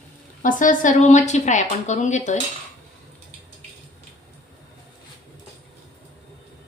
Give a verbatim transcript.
असं सर्व मच्छी फ्राय आपण करून घेतोय.